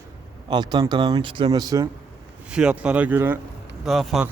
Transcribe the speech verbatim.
Alttan kanalın kitlemesi fiyatlara göre daha farklı